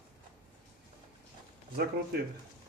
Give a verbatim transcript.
Закрутили.